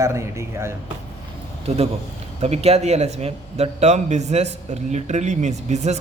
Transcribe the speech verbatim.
नहीं है, ठीक है। आ जाओ। तो देखो तो अभी क्या दिया है इसमें, the term business literally means, business